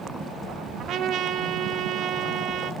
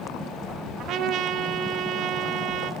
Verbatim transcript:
(no speech)